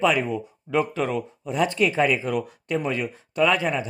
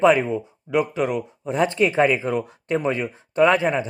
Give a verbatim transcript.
વેપારીઓ, ડૉક્ટરો, રાજકીય કાર્યકરો તેમજ તળાજાના